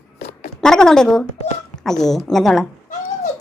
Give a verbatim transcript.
നടക്കുന്നുണ്ടേക്കൂ അയ്യേ ഇങ്ങനത്തെ